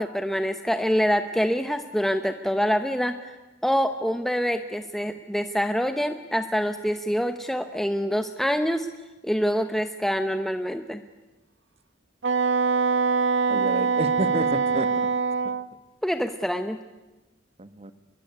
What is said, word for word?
que permanezca en la edad que elijas durante toda la vida, o un bebé que se desarrolle hasta los dieciocho en dos años y luego crezca normalmente. ¿Por qué te extraña?